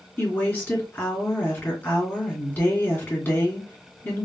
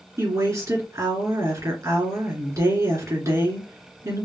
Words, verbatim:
He wasted hour after hour and day after day in